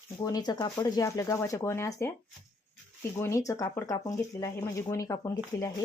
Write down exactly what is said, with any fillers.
गोणीचं कापड जे आपल्या गव्हाच्या गोण्या असते ती गोणीचं कापड कापून घेतलेलं आहे, म्हणजे गोणी कापून घेतलेली आहे.